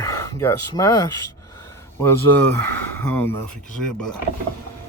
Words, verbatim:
got smashed was, uh, I don't know if you can see it, but